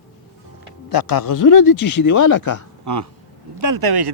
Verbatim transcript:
دا کاغذونه دي چې شي دیواله کا دلته وې